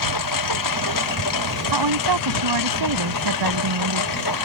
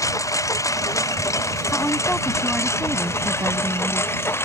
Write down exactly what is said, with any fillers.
Avoid self-assured ascendance at Resident